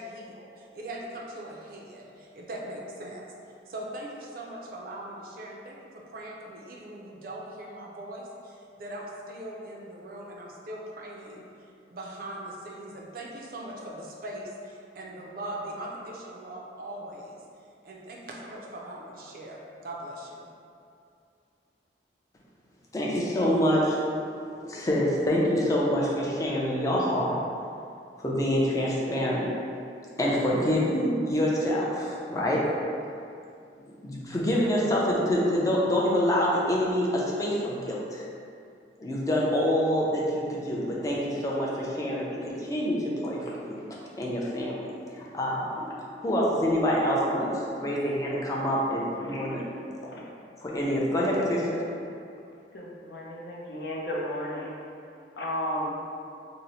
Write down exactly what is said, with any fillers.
It had to come to a head, if that makes sense. So thank you so much for allowing me to share. Thank you for praying for me, even when you don't hear my voice, that I'm still in the room and I'm still praying behind the scenes. And thank you so much for the space and the love, the unconditional love always. And thank you so much for allowing me to share. God bless you. Thank you so much, sis. Thank you so much for sharing your heart, for being transparent, and forgiving yourself, right? Forgiving yourself to, to don't, don't even allow the enemy a space of guilt. You've done all that you could do, but thank you so much for sharing. Continue to pray for you and your family. Uh, who else? Does anybody else want to raise their hand and come up and morning for any of? Go ahead, Patricia. Good morning again. Good morning. Um,